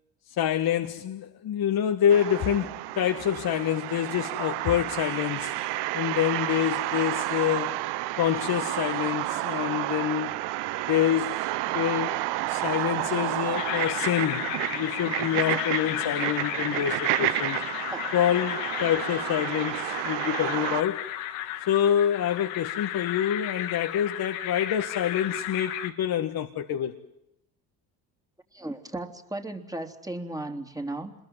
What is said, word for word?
Silence, you know, there are different types of silence. There's this awkward silence, and then there's this uh, conscious silence, and then there's where silence is a, a sin. You should not remain silent in those situations. So all types of silence we'll be talking about. So I have a question for you, and that is that why does silence make people uncomfortable? Hmm, that's quite interesting one, you know.